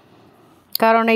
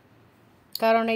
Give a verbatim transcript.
কারণ